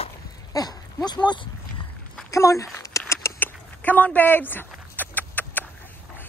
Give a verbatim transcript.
Yeah. Mush, mush. Come on. Come on, babes.